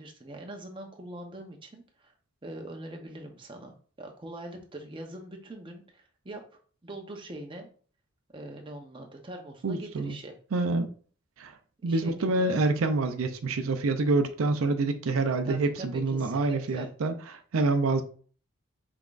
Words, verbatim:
Ya en azından kullandığım için e, önerebilirim sana. Ya kolaylıktır. Yazın bütün gün yap, doldur şeyine. E, ne onun adı? Termosuna getir Buzlu. işe. Ha, biz İşe muhtemelen getir. erken vazgeçmişiz. O fiyatı gördükten sonra dedik ki herhalde Tabii hepsi tabii bununla aynı kesinlikle. fiyatta. Hemen vaz